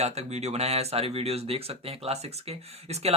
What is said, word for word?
यहाँ तक वीडियो बनाया है, सारे वीडियोस देख सकते हैं क्लास सिक्स के। इसके